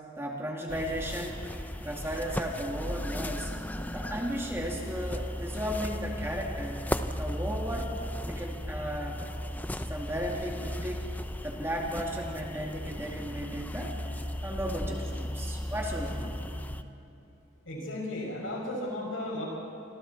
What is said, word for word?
the parameterization, the silence of the over noise, the ambitious uh, resolving the character, the over uh, some directly critic, the black version maintaining they will maintain the uh, low budget films. What's your opinion? Exactly, and also some of the